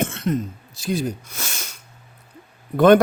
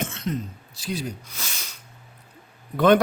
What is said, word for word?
excuse me, going back